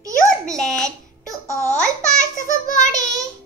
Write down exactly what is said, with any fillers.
pure blood to all parts of our body.